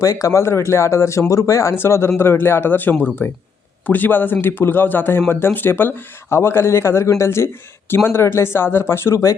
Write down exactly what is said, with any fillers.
रुपये, कमाल दर भेटले आठ हजार शंभर रुपये आणि सर्व दर भेटले आठ हजार शंभर रुपये. पुढची बाजार समिती पुलगाव जात आहे मध्यम स्टेपल, आवक आलेली एक हजार क्विंटलची, किमान दर भेटले सहा हजार पाचशे रुपये,